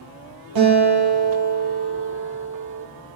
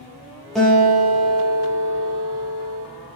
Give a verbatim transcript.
(no speech)